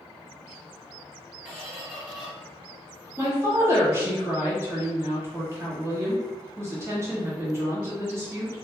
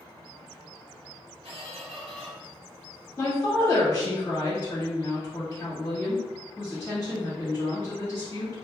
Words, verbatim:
"My father!" she cried, turning now toward Count William, whose attention had been drawn to the dispute.